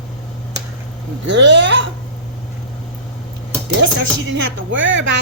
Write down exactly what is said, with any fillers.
Girl, that's so she didn't have to worry about